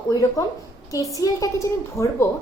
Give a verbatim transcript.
ওই রকম কেসিএলটাকে যে আমি ভরবো